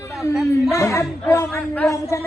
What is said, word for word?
ได้อันกวงอันรวม